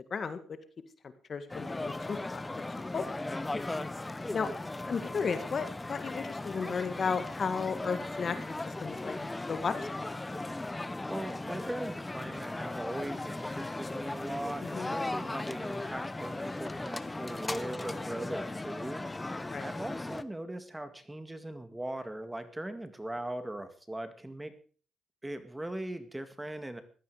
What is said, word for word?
the ground, which keeps temperatures from getting too hot. Okay, like a Now, I'm curious, what got you interested in learning about how Earth's natural systems like the water cycle? well, weather and climate have always interested me a lot, especially how they impact where people can actually live or grow their food. I've also noticed how changes in water, like during a drought or a flood, can make it really different and